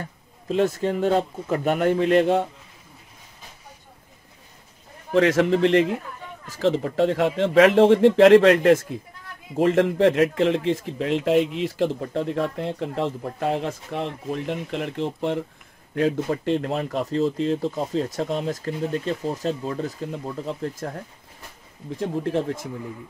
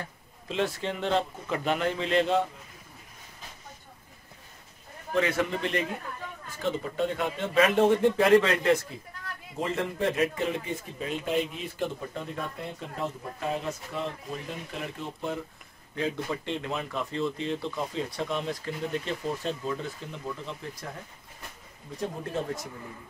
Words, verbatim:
Plus के अंदर आपको करदाना भी मिलेगा और रेशम भी मिलेगी। इसका दुपट्टा दिखाते हैं। बेल्ट देखो कितनी प्यारी बेल्ट है इसकी, गोल्डन पे रेड कलर की इसकी बेल्ट आएगी। इसका दुपट्टा दिखाते हैं, कंट्रास्ट दुपट्टा आएगा इसका, गोल्डन कलर के ऊपर रेड दुपट्टे डिमांड काफ़ी होती है, तो काफ़ी अच्छा काम है इसके अंदर। देखिए फोर साइड बॉर्डर, इसके अंदर बॉर्डर काफ़ी अच्छा है, पीछे बूटी काफ़ी अच्छी मिलेगी।